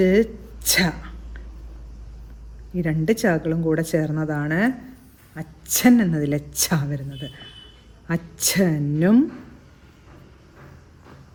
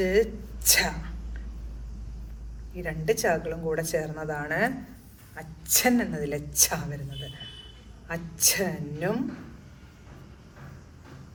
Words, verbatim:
ച, ഈ രണ്ട് ചാക്കളും കൂടെ ചേർന്നതാണ് അച്ഛൻ എന്നതിലെ ച വരുന്നത്. അച്ഛനും